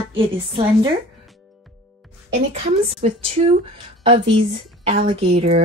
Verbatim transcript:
It is slender, and it comes with two of these alligator